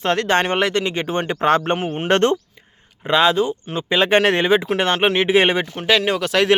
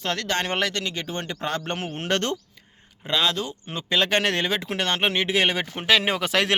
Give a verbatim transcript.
వస్తుంది. దానివల్ల అయితే నీకు ఎటువంటి ప్రాబ్లము ఉండదు, రాదు. నువ్వు పిలక అనేది ఎలబెట్టుకునే దాంట్లో నీట్గా ఎలబెట్టుకుంటే అన్నీ ఒక సైజు